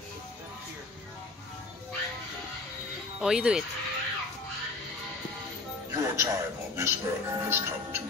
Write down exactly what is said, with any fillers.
Oj, du vet. Your time on this earth has come to